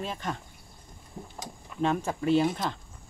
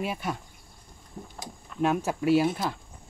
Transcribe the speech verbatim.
เนี่ยค่ะน้ำจับเลี้ยงค่ะ